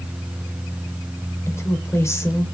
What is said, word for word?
to a place soon.